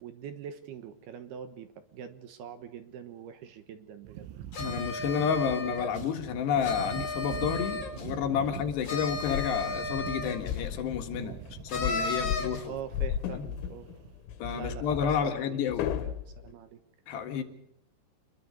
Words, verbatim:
والديد ليفتنج والكلام دوت بيبقى بجد صعب جدا ووحش جدا بجد. انا المشكله ان انا ما ما بلعبوش عشان انا عندي اصابه في ظهري، مجرد ما اعمل حاجه زي كده ممكن ارجع الاصابه تيجي تاني، يعني هي اصابه مزمنه مش اصابه اللي هي بتروح. اه فاهم. اه فمش لا لا بقدر العب خلاص الحاجات دي قوي. سلام عليك. حبيبي